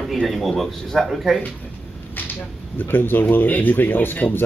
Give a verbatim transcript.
Need any more books? Is that okay? Yeah. Depends on whether anything else comes out.